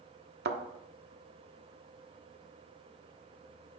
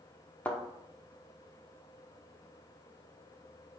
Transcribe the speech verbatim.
(no speech)